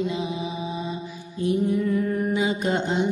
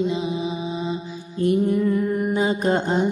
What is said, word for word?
إنك أنت